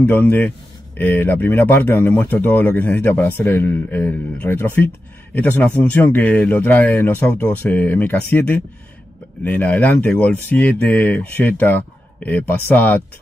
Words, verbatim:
donde eh, la primera parte donde muestro todo lo que se necesita para hacer el, el retrofit. Esta es una función que lo traen los autos eh, M K siete en adelante, Golf siete, Jetta, eh, Passat,